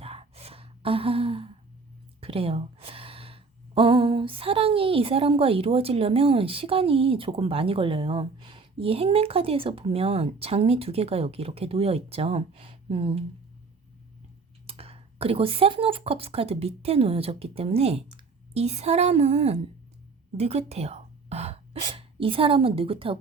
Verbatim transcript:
있다. 아하, 그래요. 어, 사랑이 이 사람과 이루어지려면 시간이 조금 많이 걸려요. 이 행맨 카드에서 보면 장미 두 개가 여기 이렇게 놓여 있죠. 음. 그리고 세븐 오브 컵스 카드 밑에 놓여졌기 때문에 이 사람은 느긋해요. 이 사람은 느긋하고